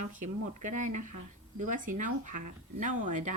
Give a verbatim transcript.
เอาเข็มหมดก็ได้นะคะหรือว่าสีเน่าผ่าเน่าด